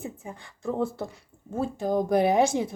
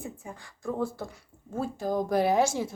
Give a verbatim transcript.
Просто будьте обережні.